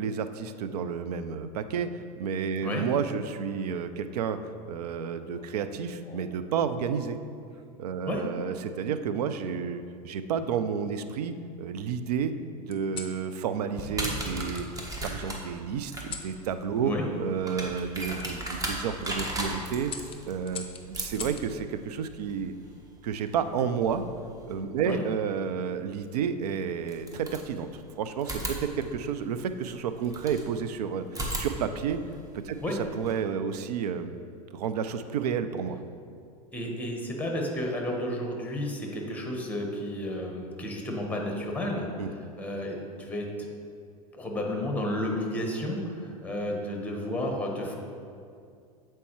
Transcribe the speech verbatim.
les artistes dans le même paquet, mais ouais. moi je suis euh, quelqu'un euh, de créatif, mais de pas organisé. Euh, ouais. C'est-à-dire que moi, j'ai, j'ai pas dans mon esprit euh, l'idée de formaliser des, par exemple, des listes, des tableaux, ouais. euh, des, des ordres de priorité. Euh, c'est vrai que c'est quelque chose qui, que j'ai pas en moi, euh, mais ouais. euh, l'idée est très pertinente. Franchement, c'est peut-être quelque chose. Le fait que ce soit concret et posé sur, sur papier, peut-être ouais. que ça pourrait aussi euh, rendre la chose plus réelle pour moi. Et, et c'est pas parce qu'à l'heure d'aujourd'hui, c'est quelque chose qui, euh, qui est justement pas naturel, mm. euh, tu vas être probablement dans l'obligation euh, de devoir te